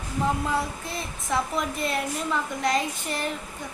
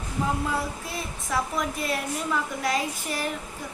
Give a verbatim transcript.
మమ్మల్కి support చేయండి, మాకు like share